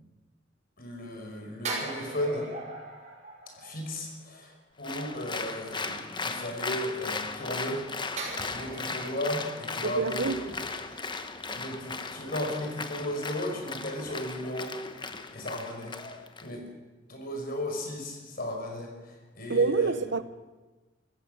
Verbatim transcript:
le, le téléphone fixe où euh, vous allez euh, tourner les petits doigts et tu vas enlever. Tu vas enlever ton doigt zéro, tu peux caler sur le numéro et ça revenait. Mais ton doigt zéro, six, ça revenait. Et mais non, je sais pas.